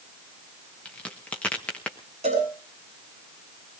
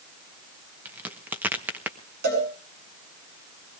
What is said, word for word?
(no speech)